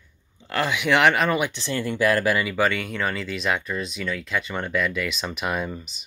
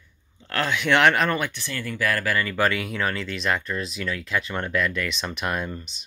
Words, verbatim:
Uh, you know, I, I don't like to say anything bad about anybody. You know, any of these actors, you know, you catch them on a bad day sometimes.